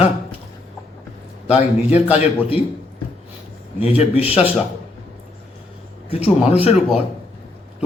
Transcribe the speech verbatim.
হ্যাঁ, তাই নিজের কাজের প্রতি নিজে বিশ্বাস রাখো। কিছু মানুষের উপর